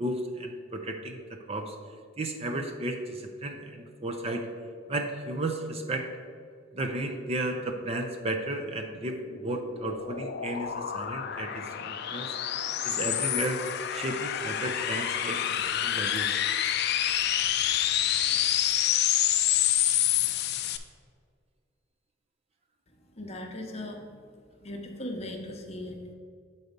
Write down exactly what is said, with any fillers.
roofs and protecting the crops. These habits build discipline and foresight. When humans respect the rain, they are the plans better and live more thoughtfully. Rain is a silent yet its influence is everywhere, shaping weather, landscape, and even values. That is a beautiful way to see it.